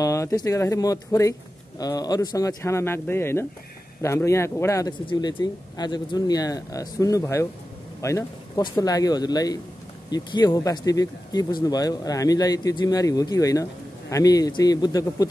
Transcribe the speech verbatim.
त्यसले गर्दाखेरि म थोरै अरूसँग क्षमा माग्दै हैन र हाम्रो यहाँको वडा अध्यक्षज्यूले चाहिँ आजको जुन यहाँ सुन्नुभयो हैन कस्तो लाग्यो हजुरलाई यो के हो वास्तविक के बुझ्नुभयो र हामीलाई त्यो जिम्मेवारी हो कि होइन हामी चाहिँ बुद्धको पुत्र